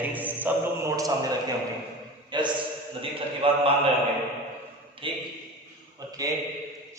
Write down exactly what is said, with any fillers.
सब लोग नोट सामने रखे होंगे, यस, नदी तट की बात मान रहे होंगे, ठीक, ओके।